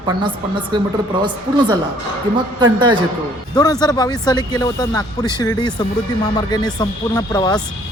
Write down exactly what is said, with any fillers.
पन्नास पन्नास किलोमीटर प्रवास पूर्ण झाला की मग कंटाळा येतो. दोन हजार बावीस साली केलं होतं नागपूर शिर्डी समृद्धी महामार्गाने संपूर्ण प्रवास